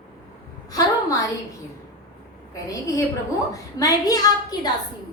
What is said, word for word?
हरो मारी भीड़। कह रहे हैं कि हे प्रभु, मैं भी आपकी दासी हूँ,